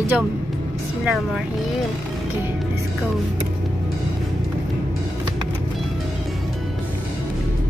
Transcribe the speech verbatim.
Jom. Bismillahirrahmanirrahim. Okay, let's go.